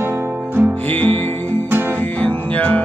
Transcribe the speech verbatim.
(no speech)